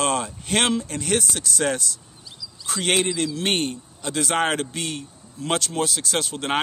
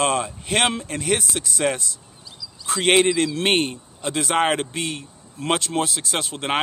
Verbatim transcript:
Uh, him and his success created in me a desire to be much more successful than I